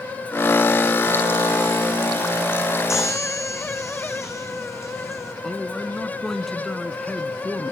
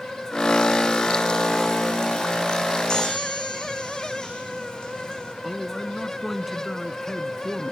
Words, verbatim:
Oh, I'm not going to dive head foremost.